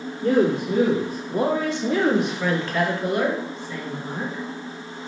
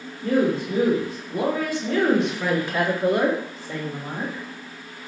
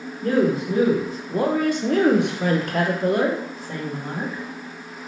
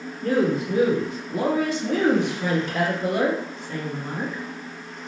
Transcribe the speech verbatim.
"News, news, glorious news, friend Caterpillar!" sang the lark.